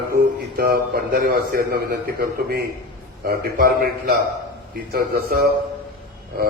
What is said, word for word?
इथं पंढरीवासियांना विनंती करतो, मी डिपार्टमेंटला इथं जसं